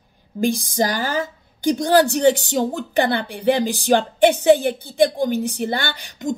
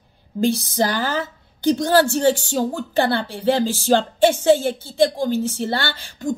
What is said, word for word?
Bissa qui prend direction route canapé vert monsieur a essayé quitter commune ici là pour